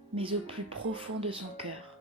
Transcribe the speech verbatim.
mais au plus profond de son cœur.